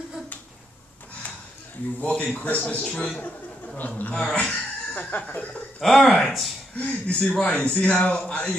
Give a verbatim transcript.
You walking Christmas tree? Oh, no. All right. All right. You see, Ryan, you see how I,